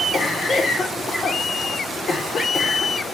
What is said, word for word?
(no speech)